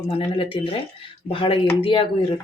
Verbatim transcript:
ಮನೆಯಲ್ಲೇ ತಿಂದರೆ ಬಹಳ ಹೆಲ್ದಿಯಾಗೂ ಇರುತ್ತೆ.